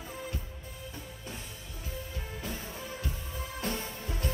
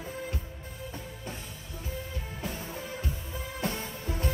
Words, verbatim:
(no speech)